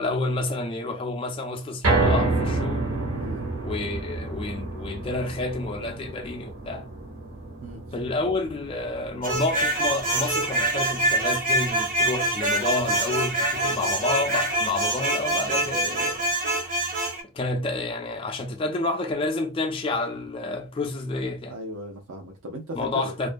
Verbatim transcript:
الاول مثلا يروحوا مثلا وسط اصحابها في الشغل وي- وي- ويديلها الخاتم ويقول لها تقبليني وبتاع. في الاول آه، الموضوع في م- في مصر كان مختلف، كان لازم تروح لباباها الاول تتفق مع باباها مع باباها الاول، بعدين كانت يعني عشان تتقدم لوحدها كان لازم تمشي على البروسيس ديت يعني. ايوه انا فاهمك. طب انت في الموضوع انت اختلف.